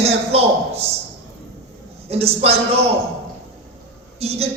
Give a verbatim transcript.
had flaws. And despite it all, Eden